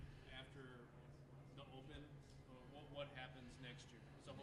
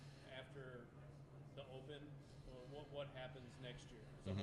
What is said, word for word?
after the Open, what, what happens next year? So